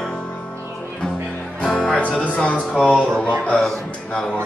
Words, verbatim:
Alright, so this song's called, a long, uh, not a long